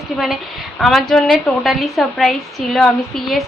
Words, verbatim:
মানে আমার জন্য টোটালি সারপ্রাইজ ছিল। আমি সিরিয়াস